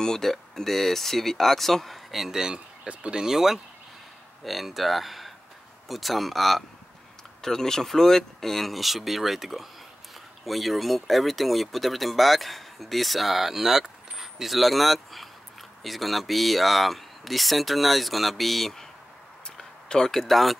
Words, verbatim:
Remove the, the C V axle, and then let's put a new one, and uh, put some uh, transmission fluid, and it should be ready to go. When you remove everything, when you put everything back, this uh, nut, this lug nut is gonna be uh, this center nut is gonna be torqued down